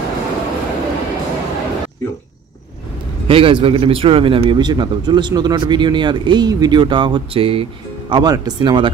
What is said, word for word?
Hey guys, welcome to mister Robin. আমি অভিষেক নাথ। চলে এসেছি নতুন একটা ভিডিও নিয়ে। আর এই ভিডিওটা হচ্ছে আবার একটা সিনেমা দেখা